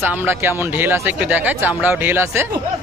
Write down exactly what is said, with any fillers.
চামড়া কেমন ঢেল আছে একটু দেখায়, চামড়াও ঢেল আছে।